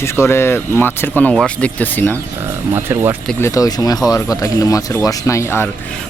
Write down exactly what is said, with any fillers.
বিশেষ করে মাছের কোনো ওয়াশ দেখতেছি না। মাছের ওয়াশ দেখলে তো ওই সময় হওয়ার কথা, কিন্তু মাছের ওয়াশ নাই। আর